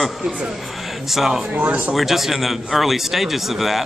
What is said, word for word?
So we're just in the early stages of that.